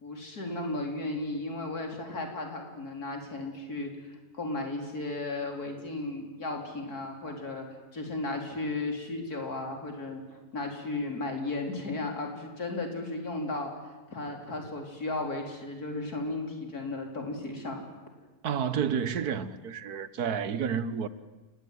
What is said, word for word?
不是那么愿意，因为我也是害怕他可能拿钱去购买一些违禁药品啊，或者只是拿去酗酒啊，或者拿去买烟这样，而不是真的就是用到他他所需要维持就是生命体征的东西上。啊，对对，是这样的，就是在一个人如果